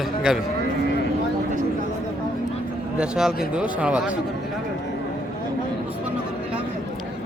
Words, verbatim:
গাবি দেশাল কিন্তু সারা বাচ্চা